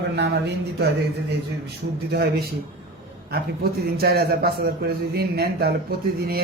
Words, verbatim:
না আমার ঋণ দিতে হয়, সুদ দিতে হয় বেশি। আপনি প্রতিদিন চার হাজার পাঁচ হাজার করে যদি ঋণ নেন তাহলে প্রতিদিনই